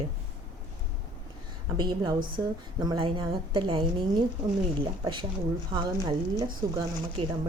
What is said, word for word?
അപ്പോൾ ഈ ബ്ലൗസ് നമ്മൾ അതിനകത്ത് ലൈനിങ് ഒന്നുമില്ല, പക്ഷേ ആ ഉൾഭാഗം നല്ല സുഖമാണ് നമുക്ക് ഇടുമ്പോൾ.